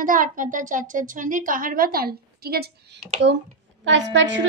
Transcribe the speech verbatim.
আট পাতা চার চার ছয় দিয়ে কাহার বা তাল। ঠিক আছে, তো ফার্স্ট পার্ট শুরু